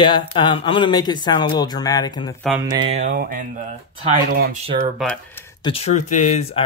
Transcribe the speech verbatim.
Yeah, um, I'm going to make it sound a little dramatic in the thumbnail and the title, I'm sure, but the truth is, I